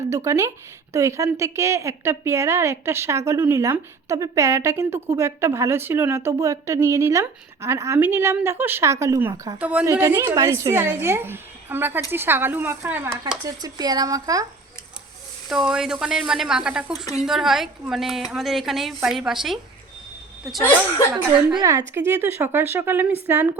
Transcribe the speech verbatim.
দোকানে। তো এখান থেকে একটা পেয়ারা আর একটা শাক আলু নিলাম, তবে পেয়ারাটা কিন্তু খুব একটা ভালো ছিল না, তবু একটা নিয়ে নিলাম। আর আমি নিলাম দেখো শাক আলু মাখা। তো বন্ধুরা নিয়ে বাড়ি চলে এলাম। যে আমরা খাচ্ছি শাক আলু মাখা আর মা খাচ্ছে হচ্ছে পেয়ারা মাখা। তো এই দোকানের মানে মাখাটা খুব সুন্দর হয়, মানে আমাদের এখানেই বাড়ির পাশেই। তো চলো বন্ধুরা, আজকে যেহেতু সকাল সকাল আমি স্নান